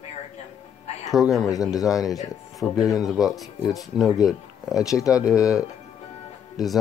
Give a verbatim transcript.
programmers and designers for billions of bucks. It's no good. I checked out the design